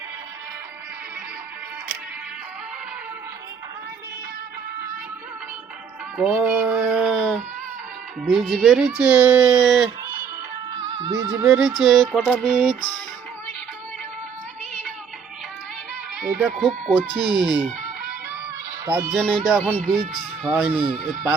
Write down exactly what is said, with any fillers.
বীজ বেরিয়েছে, বীজ বেরিয়েছে। কটা বীজ? এটা খুব কচি, তার জন্য এটা এখন বীজ হয়নি।